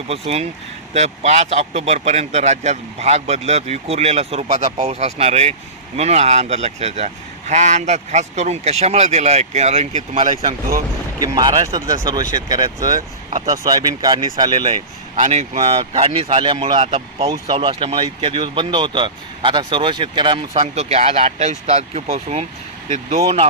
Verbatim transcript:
पासून तर पाच ऑक्टोबरपर्यंत राज्यात भाग बदलत विखुरलेल्या स्वरूपाचा पाऊस असणार आहे, म्हणून हा अंदाज लक्षात घ्या. हा अंदाज खास करून कशामुळे दिला आहे, कारण की तुम्हाला एक सांगतो की महाराष्ट्रातल्या सर्व शेतकऱ्याचं आता सोयाबीन काढणीस आलेलं आहे आणि काढणीस आल्यामुळं आता पाऊस चालू असल्यामुळे इतक्या दिवस बंद होतं. आता सर्व शेतकऱ्यांना सांगतो की आज अठ्ठावीस तारखेपासून ते दोन